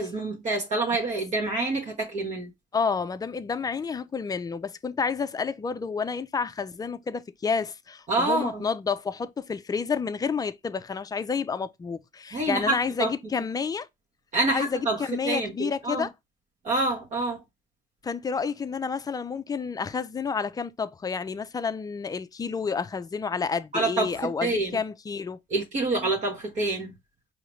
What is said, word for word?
ممتاز، طالما هيبقى قدام عينك هتاكلي منه. اه، ما دام قدام عيني هاكل منه. بس كنت عايزه اسالك برضه، هو انا ينفع اخزنه كده في اكياس وهو اه، متنضف واحطه في الفريزر من غير ما يتطبخ؟ انا مش عايزاه يبقى مطبوخ. هينه يعني انا حاطه عايزه اجيب طبختين. كميه انا عايزه حاطه اجيب كميه طبختين كبيره فيه. اه. كده. اه. اه. فانت رايك ان انا مثلا ممكن اخزنه على كام طبخه؟ يعني مثلا الكيلو اخزنه على قد على ايه، او اجيب طبختين. كام كيلو؟ الكيلو على طبختين.